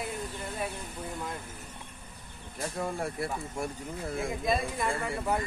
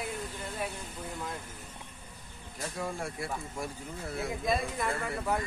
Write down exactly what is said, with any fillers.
கேட்க வந்த கேட்டு பதிச்சுருங்க.